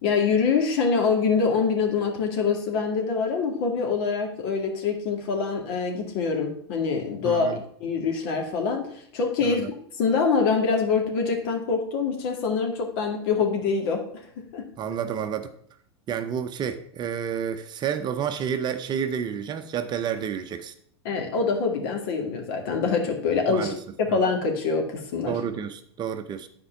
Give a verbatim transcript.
Ya yürüyüş hani o günde on bin adım atma çabası bende de var ama hobi olarak öyle trekking falan e, gitmiyorum. Hani Hı doğa hı. yürüyüşler falan. Çok keyifli Evet. aslında ama ben biraz börtü böcekten korktuğum için sanırım çok benlik bir hobi değil o. Anladım, anladım. Yani bu şey, e, sen o zaman şehirle, şehirde yürüyeceksin, caddelerde yürüyeceksin. Evet, o da hobiden sayılmıyor zaten. Daha çok böyle Maalesef. alışverişe Evet. falan kaçıyor o kısımlar. Doğru diyorsun. Doğru diyorsun.